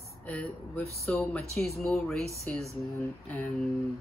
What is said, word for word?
uh, with so machismo, racism, and, and